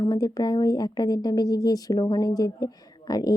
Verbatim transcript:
আমাদের প্রায় ওই একটা দেড়টা বেজে গিয়েছিলো ওখানে যেতে। আর এই